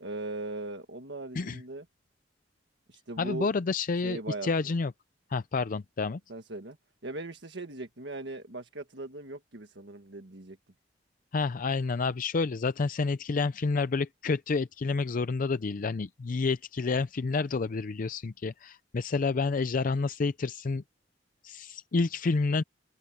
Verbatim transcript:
Ee, onun haricinde işte Abi bu bu arada şeye şeyi bayağı ihtiyacın hatırladım. yok. Ha pardon, devam et. Sen söyle. Ya benim işte şey diyecektim, yani başka hatırladığım yok gibi sanırım de diyecektim. Ha aynen abi, şöyle zaten seni etkileyen filmler böyle kötü etkilemek zorunda da değil. Hani iyi etkileyen filmler de olabilir, biliyorsun ki. Mesela ben Ejderhanı Nasıl Eğitirsin s- ilk filminden